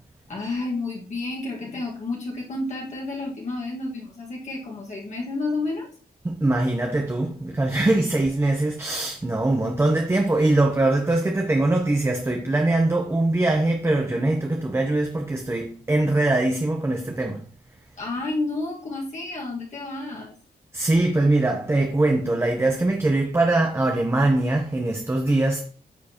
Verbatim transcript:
Ay, muy bien, creo que tengo mucho que contarte desde la última vez. Nos vimos hace que como seis meses más o menos. Imagínate tú, seis meses, no, un montón de tiempo. Y lo peor de todo es que te tengo noticias. Estoy planeando un viaje, pero yo necesito que tú me ayudes porque estoy enredadísimo con este tema. Ay, no, ¿cómo así? ¿A dónde te vas? Sí, pues mira, te cuento. La idea es que me quiero ir para Alemania en estos días,